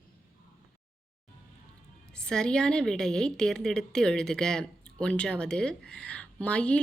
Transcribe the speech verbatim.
சரியான விடையை தேர்ந்தெடுத்து எழுதுக. ஒன்றாவது, மயில்